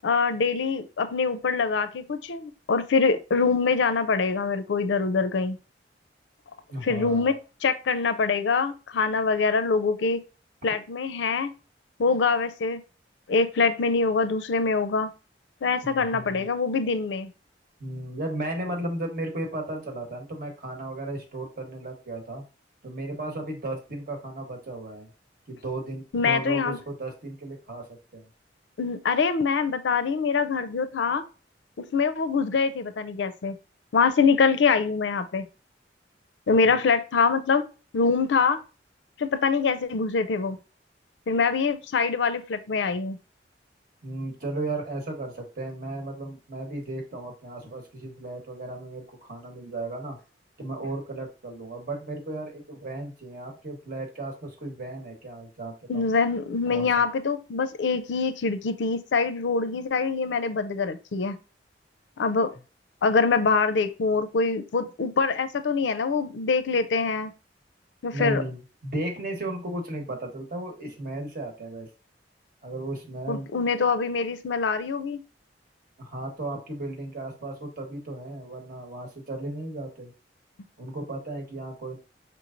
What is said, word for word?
Daily अपने ऊपर लगा के कुछ, और फिर रूम में जाना पड़ेगा मेरे को इधर उधर कहीं। फिर रूम में हाँ। चेक करना पड़ेगा खाना वगैरह लोगों के फ्लैट में है, होगा वैसे। एक फ्लैट में नहीं होगा, दूसरे में होगा, तो ऐसा करना पड़ेगा, वो भी दिन में। हम्म, यार मैंने मतलब जब मेरे को ये पता चला था तो मैं खाना वगैरह स्टोर करने लग गया था। तो मेरे पास अभी दस दिन का खाना बचा हुआ है कि दो दिन दो मैं तो लोग यहाँ, उसको दस दिन के लिए खा सकते हैं। अरे मैं बता रही, मेरा घर जो था उसमें वो घुस गए थे, पता नहीं कैसे। वहां से निकल के आई हूँ मैं यहाँ पे। तो मेरा फ्लैट था, मतलब रूम था, फिर पता नहीं कैसे घुसे थे वो। फिर मैं अभी ये साइड वाले फ्लैट में आई हूँ। हम्म, चलो यार ऐसा कर सकते हैं, मैं मतलब मैं भी देखता हूँ अपने आसपास किसी फ्लैट वगैरह में मेरे को खाना मिल जाएगा ना, तो मैं और कलेक्ट कर लूंगा। बट मेरे को यार एक वैन चाहिए, आपके फ्लैट के आसपास कोई वैन है क्या जहाँ पे मैं जैन मैं खा यहाँ पे सकूँ? तो बस एक ही एक खिड़की थी इस साइड, रोड की साइड, ये मैंने बंद कर रखी है। अब अगर मैं बाहर देखूं और कोई वो ऊपर, ऐसा तो नहीं है ना वो देख लेते हैं तो नहीं फिर। नहीं, देखने से उनको कुछ नहीं पता चलता, वो स्मेल से आता है बस। अगर वो स्मेल, उन- उन्हें तो अभी मेरी स्मेल आ रही होगी। हाँ तो आपकी बिल्डिंग के आसपास वो तभी तो है, वरना वहां से चले नहीं जाते। उनको पता है कि यहाँ कोई